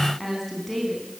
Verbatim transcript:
as did David.